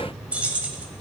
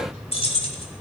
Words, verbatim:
(no speech)